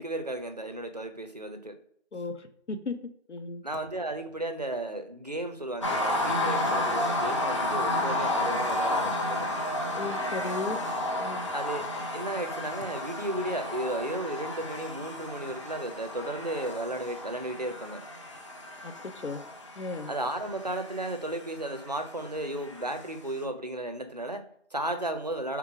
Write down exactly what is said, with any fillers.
இருக்கவே இருக்காதுங்க அந்த என்னுடைய தொலைபேசி வந்துட்டு. ஓ! ம். நான் வந்து அதிகப்படியா இந்த கேம் சொல்லுவாங்க. ம். சரி. ம். அது என்ன ஆயிடுச்சுனாங்க, விடிய விடிய இ இரவு இரண்டு மணி, மூன்று மணி வரைக்கும்லாம் அத தொடர்ந்து விளையாடவே விளையாண்டுகிட்டே இருப்பேங்க. அச்சச்சோ! ம். அது ஆரம்ப காலத்துல அந்த தொலைபேசி அந்த ஸ்மார்ட் ஃபோன் வந்து ஐயோ! பேட்டரி போயிரும் அப்படிங்கிற எண்ணத்தினால, சார்ஜ் ஆகும்போது விளையாட